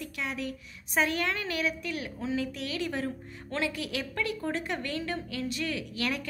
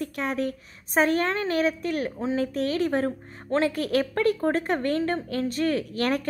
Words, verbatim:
தாமதிக்காதே. சரியான நேரத்தில் உன்னை தேடி வரும். உனக்கு எப்படி கொடுக்க வேண்டும் என்று எனக்கு